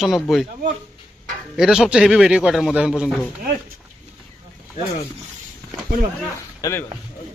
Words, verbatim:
নব্বই এটা সবচেয়ে হেভি ওয়েট এই কয়টার মধ্যে এখন পর্যন্ত।